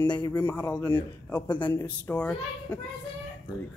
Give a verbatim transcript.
They remodeled and yeah. opened the new store. Great.